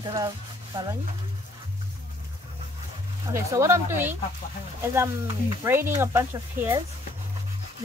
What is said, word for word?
the Okay, so what I'm doing is I'm braiding a bunch of hairs